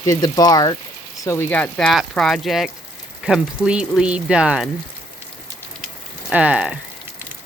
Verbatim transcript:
did the bark. So we got that project completely done. Uh,